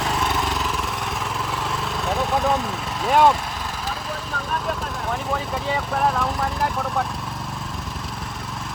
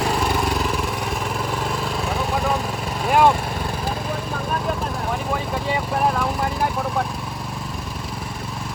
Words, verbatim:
ફટોફટ આમ લે આમ પાણી પાણી મંગાવ્યા પણ પાણી પાણી કરીએ એક પેલા રાઉન્ડ મારી નાખ ફટોફટ